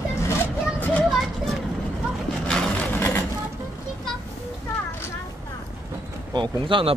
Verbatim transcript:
어, 공사하나